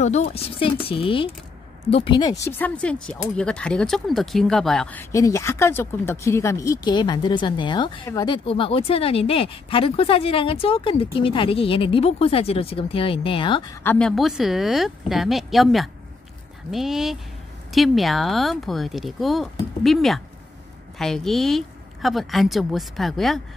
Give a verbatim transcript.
도 십 센티미터, 높이는 십삼 센티미터. 어, 얘가 다리가 조금 더 긴가 봐요. 얘는 약간 조금 더 길이감이 있게 만들어졌네요. 이거는 오만 오천 원인데 다른 코사지랑은 조금 느낌이 다르게 얘는 리본 코사지로 지금 되어 있네요. 앞면 모습, 그 다음에 옆면, 그 다음에 뒷면 보여드리고 밑면, 다육이 화분 안쪽 모습하고요.